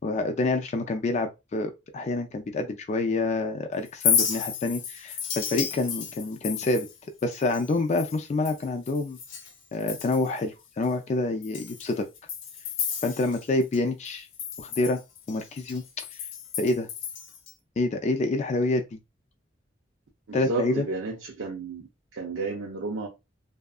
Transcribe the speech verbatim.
داني ألفيش لما كان بيلعب أحيانا كان بيتقدم شوية، ألكساندر الناحية التانية. فالفريق كان كان كان ثابت، بس عندهم بقى في نص الملعب كان عندهم آه، تنوع حلو، تنوع كده ي- يبسطك. فأنت لما تلاقي بيانيتش وخديرة وماركيزيو، فإيه ده؟ إيه ده؟ إيه ده؟ إيه الحلويات دي؟ تلات بالظبط، لعيبة. بيانيتش كان كان جاي من روما،